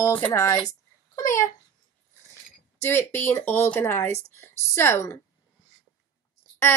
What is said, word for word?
organised. Come here. Do it being organised. So,